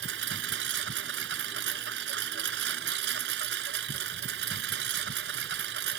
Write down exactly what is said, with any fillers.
(no speech)